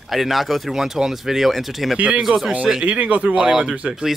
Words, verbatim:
I did not go through one toll in this video. Entertainment he purposes didn't go through only. Si he didn't go through one. Um, he went through six. Please.